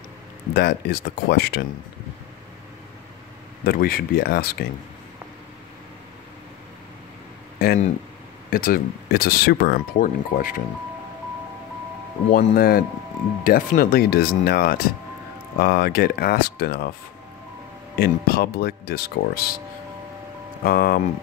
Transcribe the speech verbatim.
That is the question that we should be asking. And it's a it's a super important question. One that definitely does not uh, get asked enough in public discourse. Um,